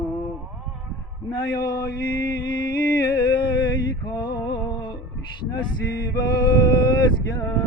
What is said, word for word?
نیایی ای کاش نصیب از